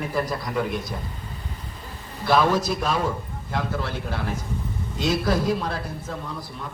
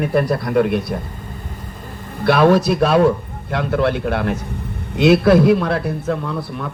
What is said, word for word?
त्यांच्या खांद्यावर घ्यायच्या. गावाची गावं ह्या अंतरवालीकडे आणायचे. एकही मराठ्यांचा माणूस